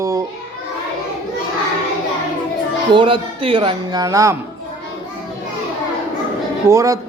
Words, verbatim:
പുറത്തിറങ്ങണം പുറത്ത്